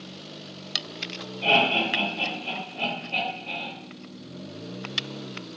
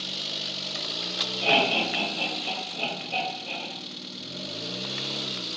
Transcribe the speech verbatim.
(no speech)